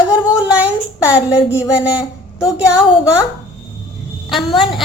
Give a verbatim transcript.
अगर वो lines parallel given है तो क्या होगा, एम वन